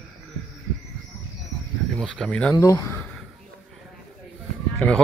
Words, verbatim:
Seguimos caminando. Que mejor